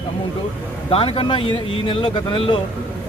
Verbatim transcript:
Amount. దానికన్నా ఈ ఈ నెలలో గత నెలలో